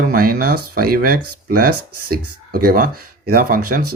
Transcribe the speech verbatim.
Minus five X plus six. ஓகேவா, இதான் functions.